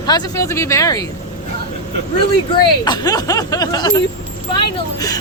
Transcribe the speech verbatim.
How's it feel to be married? Really great. Really, finally.